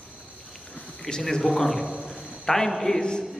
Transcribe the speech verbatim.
It's in his book only. Time is